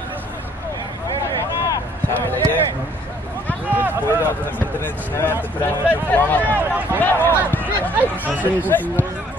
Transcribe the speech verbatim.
Şamiləyə boyun altında filtrə düşənə artıq bir an önce kullanalım.